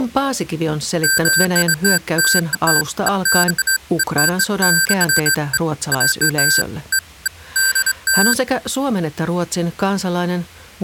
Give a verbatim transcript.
Paasikivi on selittänyt Venäjän hyökkäyksen alusta alkaen Ukrainan sodan käänteitä ruotsalaisyleisölle. Hän on sekä Suomen että Ruotsin kansalainen,